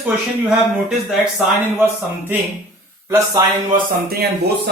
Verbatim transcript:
question you have noticed that sine inverse something plus sine inverse something and both